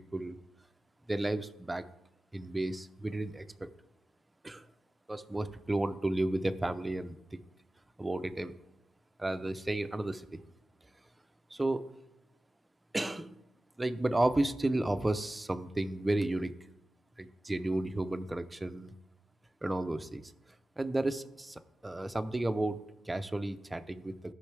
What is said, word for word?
people their lives back in ways we didn't expect. Because most people want to live with their family and think about it and rather than staying in another city. So, like, but office still offers something very unique, like genuine human connection and all those things. And there is s- uh, something about casually chatting with the